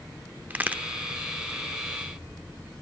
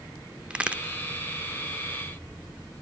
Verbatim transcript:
(no speech)